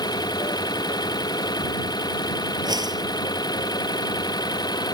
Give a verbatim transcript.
(no speech)